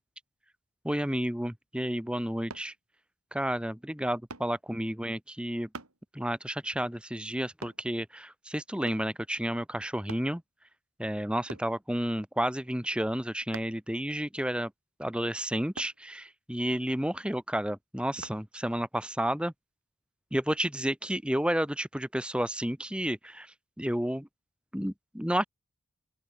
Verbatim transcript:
Oi, amigo. E aí, boa noite. Cara, obrigado por falar comigo, hein, aqui. Ah, tô chateado esses dias porque, não sei se tu lembra, né, que eu tinha meu cachorrinho. É, nossa, ele tava com quase vinte anos, eu tinha ele desde que eu era adolescente e ele morreu, cara. Nossa, semana passada. E eu vou te dizer que eu era do tipo de pessoa assim que eu não